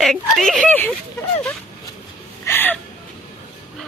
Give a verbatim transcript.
একটি